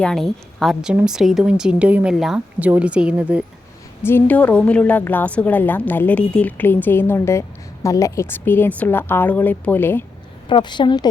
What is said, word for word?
ാണ് അർജുനും ശ്രീതുവും ജിൻഡോയുമെല്ലാം ജോലി ചെയ്യുന്നത്. ജിൻഡോ റൂമിലുള്ള ഗ്ലാസുകളെല്ലാം നല്ല രീതിയിൽ ക്ലീൻ ചെയ്യുന്നുണ്ട്. നല്ല എക്സ്പീരിയൻസ് ഉള്ള ആളുകളെപ്പോലെ പ്രൊഫഷണൽ